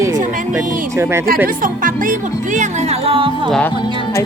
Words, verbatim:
เชอร์แมนมีเชอร์แมนที่เป็นทรงปาร์ตี้หมดเกลี้ยงเลยค่ะรอของผลงาน